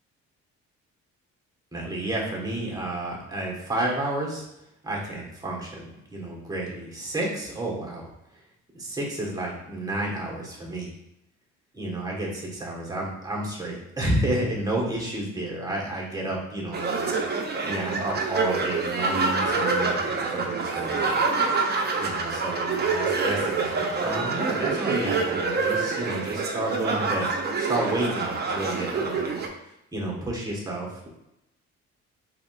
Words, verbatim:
Definitely, yeah, for me, uh, at five hours, I can function, you know, greatly. Six, oh wow. Six is like nine hours for me. You know, I get six hours. I'm I'm straight. No issues there. I, I get up, you know, yeah, I'm up all day. No need for for for you know, so that's that's the thing. Um, yeah, that's really it. Just you know, just start going to bed. Start waking a little bit. You know, push yourself.